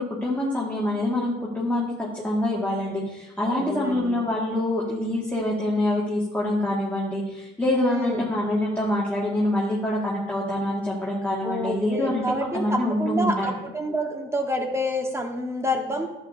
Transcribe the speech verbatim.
కుటుంబం సమయం అనేది మనం కుటుంబానికి ఖచ్చితంగా ఇవ్వాలండి. అలాంటి సమయంలో అవునండి. వాళ్ళు లీవ్స్ ఏవైతే ఉన్నాయో అవి తీసుకోవడం కానివ్వండి, లేదు అనంటే హ్మ్. మేనేజర్‌తో మాట్లాడి నేను మళ్ళీ కూడా కనెక్ట్ అవుతాను అని చెప్పడం కానివ్వండి, ఓకే. లేదు అనంటే కాబట్టి కొంతమంది ఉంటూ తప్పకుండా ఆ ఉంటారు. కుటుంబంతో గడిపే సందర్భం